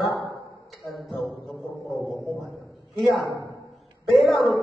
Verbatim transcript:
ቀንተው ተቆርቆረው በቆማቸው ያ በሌላ